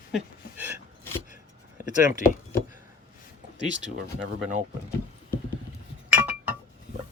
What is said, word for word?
It's empty. These two have never been opened.